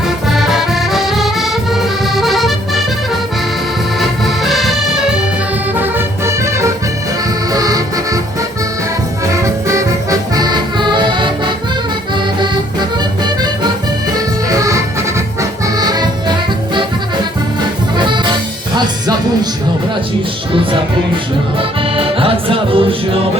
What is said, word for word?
Ach, za późno, braciszku, za późno, ach, za późno,